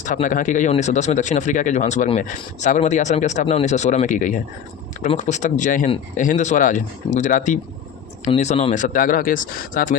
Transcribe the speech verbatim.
स्थापना कहाँ की गई है? उन्नीस सौ दस में दक्षिण अफ्रीका के जोहान्सबर्ग में। साबरमती आश्रम की स्थापना उन्नीस सौ सोलह में की गई है। प्रमुख पुस्तक जय हिंद, हिंद स्वराज, गुजराती उन्नीस सौ नौ में। सत्याग्रह के साथ